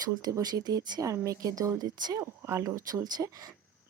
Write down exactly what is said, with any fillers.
ছুলতে বসিয়ে দিয়েছি আর মেয়েকে দোল দিচ্ছে, ও আলু ছুলছে।